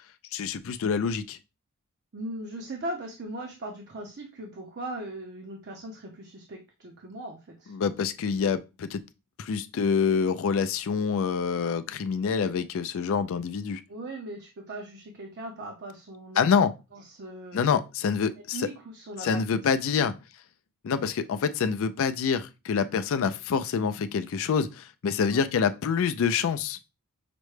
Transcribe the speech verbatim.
C'est c'est plus de la logique. Mmh, je sais pas parce que moi je pars du principe que pourquoi, heu, une autre personne serait plus suspecte que moi en fait? Bah, parce qu'il y a peut-être plus de relations, heu, criminelles avec, heu, ce genre d'individu. Oui, mais tu peux pas juger quelqu'un par rapport à son Ah non! appartenance, heu, Non, non, ça ne veut ça ethnique ou son ça ne veut pas appartenance sexuelle. dire non, parce qu'en fait, ça ne veut pas dire que la personne a forcément fait quelque chose, mais ça veut dire Mmh. qu'elle a plus de chances.